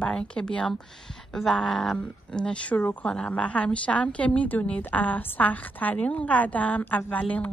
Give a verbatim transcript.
برای اینکه بیام و شروع کنم. و همیشه هم که میدونید سخت ترین قدم اولین